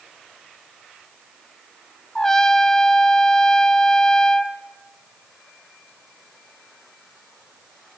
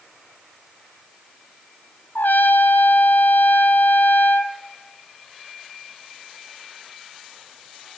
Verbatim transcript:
(no speech)